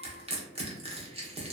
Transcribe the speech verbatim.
(no speech)